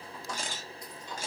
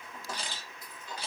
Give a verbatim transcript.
(no speech)